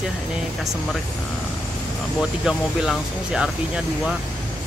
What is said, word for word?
Ya, ini customer uh, bawa tiga mobil langsung, si R V-nya dua.